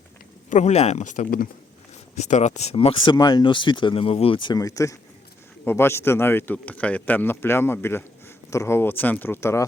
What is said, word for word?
Прогуляємось, так будемо старатися максимально освітленими вулицями йти. Бо бачите, навіть тут така є темна пляма біля торгового центру Тарас.